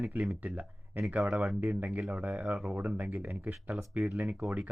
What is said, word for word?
എനിക്ക് ലിമിറ്റില്ല. എനിക്ക് അവിടെ വണ്ടി ഉണ്ടെങ്കിൽ, അവിടെ റോഡ് ഉണ്ടെങ്കിൽ, എനിക്ക് ഇഷ്ടമുള്ള സ്പീഡിൽ എനിക്ക് ഓടിക്കാൻ